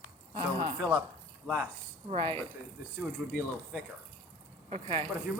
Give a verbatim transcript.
So uh-huh. it would fill up less. Right. But the, the sewage would be a little thicker. Okay. But if you